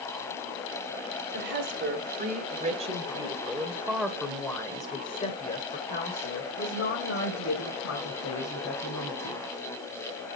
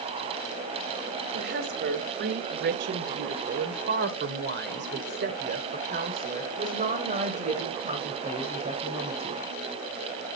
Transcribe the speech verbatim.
The Hesper, free, rich and beautiful, and far from wise, with Sepia for counsellor, was not an idea to be contemplated with equanimity.